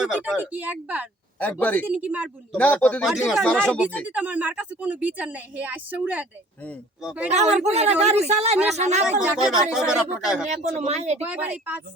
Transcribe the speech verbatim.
কি একবার একবারই প্রতিদিন কি মারবনি না প্রতিদিন কি মারা সম্ভব নেই বিচার আমার মার কাছে কোনো বিচার নাই হে আইসা উড়া দেয় হুম আমার বড়রা গাড়ি চালায় না সানা গাড়ি চালায় কোনো মাই এদিকে পাঁচ